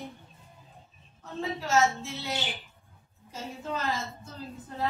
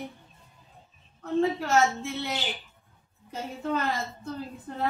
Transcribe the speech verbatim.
অন্যকে বাদ দিলে তুমি কিছু না